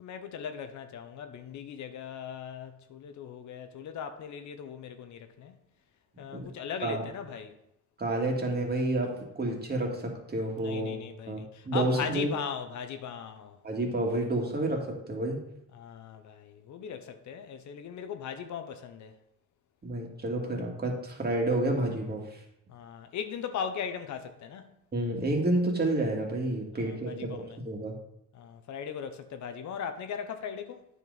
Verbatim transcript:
मैं कुछ अलग रखना चाहूँगा। भिंडी की जगह छोले तो हो गया, छोले तो आपने ले लिए तो वो मेरे को नहीं रखने हैं। अ, कुछ अलग का, लेते हैं ना भाई। काले चने भाई आप कुलचे रख सकते हो। नहीं नहीं नहीं भाई नहीं। हाँ, अब भाजी डोसे। पाव, भाजी पाव। भाजी पाव भाई, डोसा भी रख सकते हो भाई। हाँ भाई वो भी रख सकते हैं ऐसे, लेकिन मेरे को भाजी पाव पसंद है। भाई चलो फिर आपका फ्राइडे हो गया भाजी पाव। हाँ एक दिन तो पाव के आइटम खा सकते हैं ना। हम्म एक दिन तो चल जाएगा भाई, हाँ पेट में भाजी से पाव में। कुछ नहीं होगा। हाँ फ्राइडे को रख सकते हैं भाजी पाव। और आपने क्या रखा फ्राइडे को?